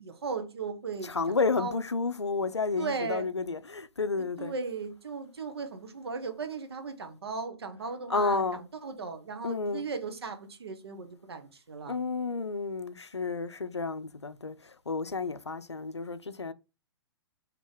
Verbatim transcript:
以后就会肠胃很不舒服。我现在也意识到这个点，对对对对对，就就会很不舒服，而且关键是它会长包，长包的话、哦、长痘痘，然后一个月都下不去，嗯、所以我就不敢吃了。嗯，是是这样子的，对我我现在也发现，就是说之前。